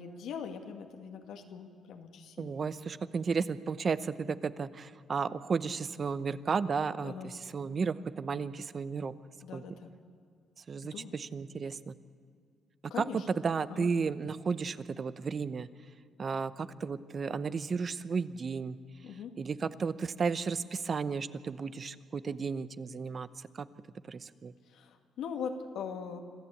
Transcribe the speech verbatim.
дело, я прям этого иногда жду, прям очень сильно. Ой, слушай, как интересно. Получается, ты так это, а, уходишь из своего мирка, да, а, то Ага. есть из своего мира в какой-то маленький свой мирок свой. Да-да-да. Слушай, звучит Иду. очень интересно. А как вот Конечно. тогда Ага. ты находишь вот это вот время? А, как ты вот, э, анализируешь свой день? Мгм. Или как-то вот ты ставишь расписание, что ты будешь какой-то день этим заниматься? Как вот это происходит? Ну вот, а